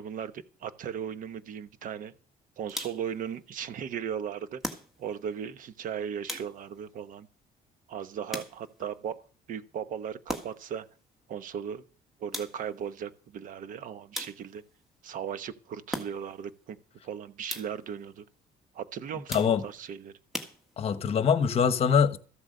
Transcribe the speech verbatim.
Bunlar bir Atari oyunu mu diyeyim, bir tane konsol oyunun içine giriyorlardı. Orada bir hikaye yaşıyorlardı falan. Az daha hatta büyük babaları kapatsa konsolu orada kaybolacak gibilerdi ama bir şekilde savaşıp kurtuluyorlardı falan, bir şeyler dönüyordu. Hatırlıyor musun bu Tamam. tarz şeyleri? Hatırlamam mı? Şu an sana